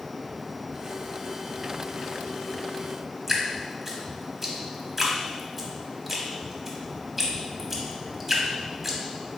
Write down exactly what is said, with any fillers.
(no speech)